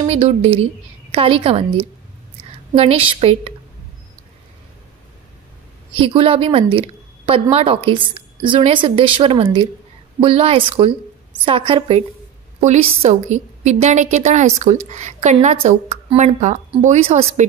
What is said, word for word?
मी दूध डेरी, कालिका मंदिर, गणेश पेठ, हिकुलाबी मंदिर, पद्मा टॉकीज, जुने सिद्धेश्वर मंदिर, बुल्ला हायस्कूल, साखरपेठ, पोलीस चौकी, विद्यानिकेतन हायस्कूल, कण्णा चौक, मनपा, बोईज हॉस्पिटल,